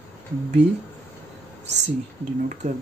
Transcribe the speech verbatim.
B C denote कर